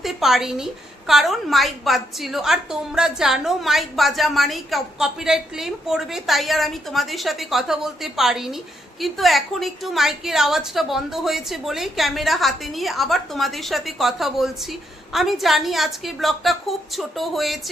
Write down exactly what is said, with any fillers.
করতে পারিনি কারণ মাইক বাজছিল। আর তোমরা জানো মাইক বাজা মানেই কপিরাইট ক্লেম পড়বে, তাই আর আমি তোমাদের সাথে কথা বলতে পারিনি। কিন্তু এখন একটু মাইকের আওয়াজটা বন্ধ হয়েছে বলেই ক্যামেরা হাতে নিয়ে আবার তোমাদের সাথে কথা বলছি। আমি জানি আজকের ব্লগটা খুব ছোট হয়েছে।